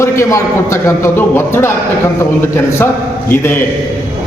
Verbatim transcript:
ಕೋರಿಕೆ ಮಾಡಿಕೊಡ್ತಕ್ಕಂಥದ್ದು, ಒತ್ತಡ ಆಗ್ತಕ್ಕಂಥ ಒಂದು ಕೆಲಸ ಇದೆ.